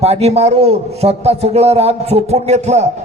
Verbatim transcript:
पाणी मारून स्वतः सगळं रान चोपून घेतलं.